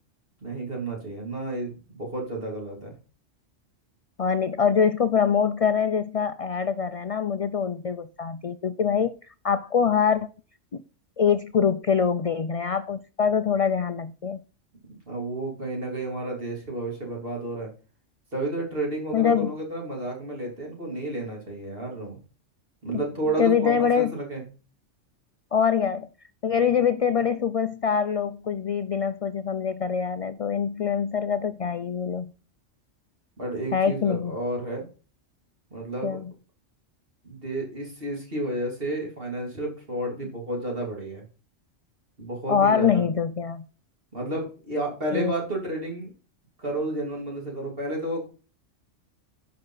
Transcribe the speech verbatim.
नहीं करना चाहिए ना, ये बहुत ज्यादा गलत है। और नहीं, और जो इसको प्रमोट कर रहे हैं, जो इसका ऐड कर रहे हैं ना, मुझे तो उनपे गुस्सा आती है, क्योंकि भाई आपको हर एज ग्रुप के लोग देख रहे हैं, आप उसका तो थोड़ा ध्यान रखिए। अब वो कहीं ना कहीं हमारा देश के भविष्य बर्बाद हो रहा है। तभी तो ट्रेडिंग वगैरह को मतलब लोग इतना मजाक में लेते हैं, इनको नहीं लेना चाहिए यार। मतलब थोड़ा जब तो इतने कॉमन बड़े, सेंस रखें। और क्या, मैं कह रही हूँ, जब इतने बड़े सुपरस्टार लोग कुछ भी बिना सोचे समझे करे जा रहे हैं, तो इन्फ्लुएंसर का तो क्या ही बोलो। बट एक है चीज कि नहीं? और है, क्या? मतलब दे इस चीज की वजह से फाइनेंशियल फ्रॉड भी बहुत ज्यादा बढ़ी है, बहुत ही और ज्यादा। नहीं तो क्या। मतलब या पहले हम्म। बात तो ट्रेडिंग करो जेनुअन बंदे से करो, पहले तो